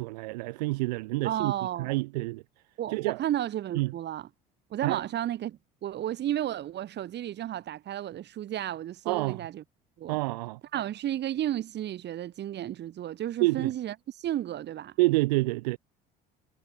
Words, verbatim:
来来分析的人的性情差异。对对对，我我看到这本书了，嗯、我在网上那个、啊、我我因为我我手机里正好打开了我的书架，我就搜了一下这本书。哦哦，它好像是一个应用心理学的经典之作，就是分析人的性格， 对, 对吧？对对对对对。